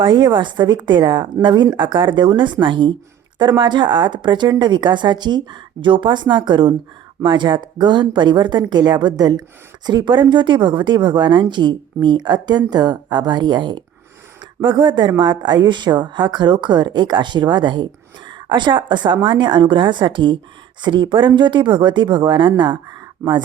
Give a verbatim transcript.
बाह्य वास्तविकतेला नवीन आकार देऊनच नाही, तर माझ्या आत प्रचंड विकासाची जोपासना करून माझ्यात गहन परिवर्तन केल्याबद्दल श्री परमज्योती भगवती भगवानांची मी अत्यंत आभारी आहे. भगवत धर्मात आयुष्य हा खरोखर एक आशीर्वाद आहे. अशा असामान्य अनुग्रहासाठी श्री परमज्योती भगवती भगवानांना माझे